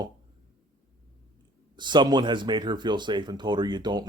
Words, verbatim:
someone has made her feel safe and told her you don't